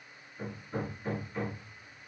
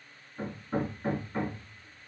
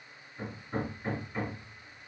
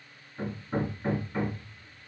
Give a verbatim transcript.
(no speech)